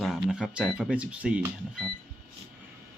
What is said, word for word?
สามนะครับจ่ายไฟเป็นสิบสี่นะครับ